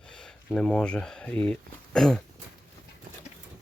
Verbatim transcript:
не може. І